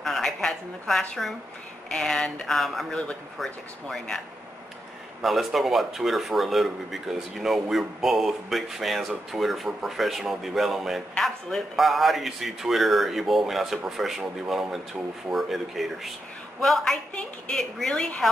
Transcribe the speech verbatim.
uh, iPads in the classroom, and um, I'm really looking forward to exploring that. Now let's talk about Twitter for a little bit, because you know we're both big fans of Twitter for professional development. Absolutely. How, how do you see Twitter evolving as a professional development tool for educators? Well, I think it really helps